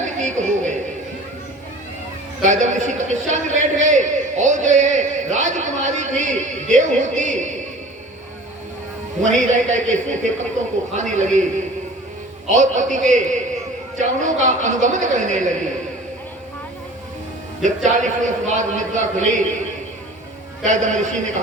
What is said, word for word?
ठीक हो गए। कदम शिक्षा में बैठ गए और जो है राजकुमारी थी देवहूति वहीं रह करके सूखे पत्तों को खाने लगी और पति के चरणों का अनुगमन करने लगी। जब चालीस वर्ष बाद निद्रा खुली, कैदम ऋषि ने कहा